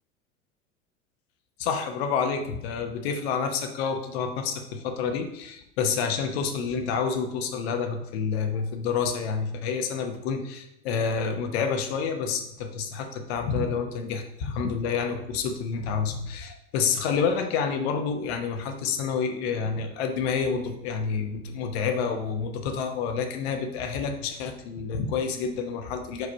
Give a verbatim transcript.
صح، برافو عليك. انت بتقفل على نفسك اه وبتضغط نفسك في الفترة دي، بس عشان توصل اللي انت عاوزه وتوصل لهدفك في ال- في الدراسة يعني. فهي سنة بتكون آه، متعبة شوية، بس انت بتستحق التعب ده لو انت نجحت الحمد لله يعني ووصلت اللي انت عاوزه. بس خلي بالك يعني برضو يعني مرحلة الثانوي يعني قد ما هي مض- يعني متعبة ومضغطة، ولكنها بتأهلك بشكل كويس جدا لمرحلة الجامعة.